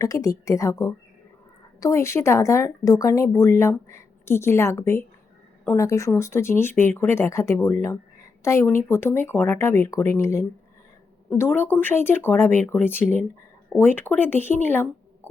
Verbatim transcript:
ওটাকে দেখতে থাকো। তো এসে দাদার দোকানে বললাম কি কি লাগবে, ওনাকে সমস্ত জিনিস বের করে দেখাতে বললাম। তাই উনি প্রথমে কড়াটা বের করে নিলেন। দু রকম সাইজের কড়া বের করেছিলেন। ওয়েট করে দেখে নিলাম